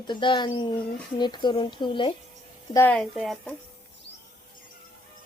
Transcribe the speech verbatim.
तर दळण नीट करून ठेवलंय, दळायचंय आता.